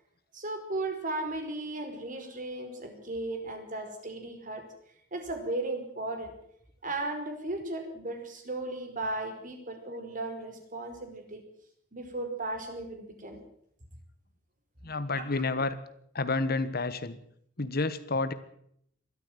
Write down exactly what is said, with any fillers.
So, poor family and rich dreams, a kid, and the steady hearts, it's a very important. And the future built slowly by people who learn responsibility before passion even began. Yeah, but we never abandoned passion. We just thought